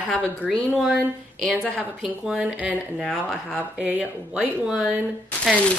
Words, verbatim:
I have a green one and I have a pink one, and now I have a white one. And